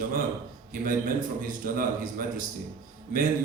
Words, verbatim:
Jamal. He made men from his Jalal, his majesty. Men